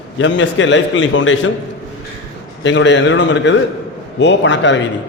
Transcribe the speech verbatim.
MSK life clinic foundation எங்களுடைய நிறுவனம் இருக்குது. ஓ பணக்கார வீதி.